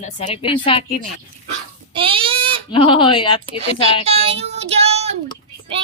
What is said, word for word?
Sarap yun sa akin eh. Eh! Hoy, at ito sa akin. Tayo dyan!